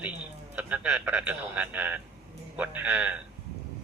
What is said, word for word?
สี่สำนักงานปลัดกระทรวงแรงงานกดห้า